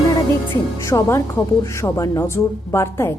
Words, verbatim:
আপনারা দেখছেন সবার খবর, সবার নজর, বার্তা।